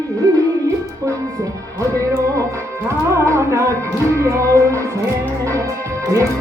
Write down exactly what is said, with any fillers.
이쁜 새 그대로 가나 귀여운 새